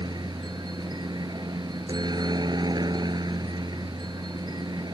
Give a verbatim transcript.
(no speech)